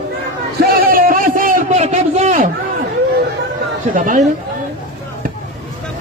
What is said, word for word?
शाह रासद पर कब्जा. Sudah main?